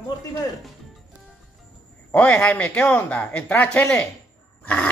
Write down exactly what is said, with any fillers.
Mortimer. Oye, Jaime, ¿qué onda? Entra, chele.